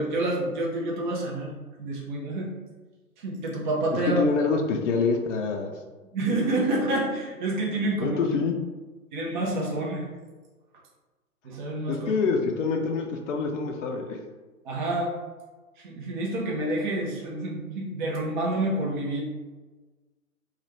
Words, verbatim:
Yo, las, yo, yo, yo te voy a sanar de eso, güey, ¿no? Que tu papá Es que tenga... tienen algo especial estas. Es que tienen como... Esto sí. Tienen más sazón. Te saben más Es cosas. que si están mentalmente estables no me sabe. Ajá. Necesito que me dejes derrumbándome por mi bien.